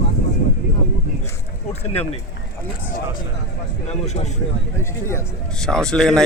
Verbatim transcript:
সাহস লেগে নাই।